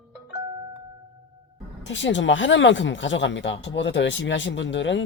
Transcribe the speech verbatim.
택시는 정말 하는 만큼 가져갑니다. 저보다 더 열심히 하신 분들은